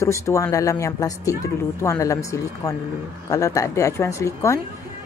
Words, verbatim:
terus tuang dalam yang plastik tu dulu, tuang dalam silikon dulu. Kalau tak ada acuan silikon,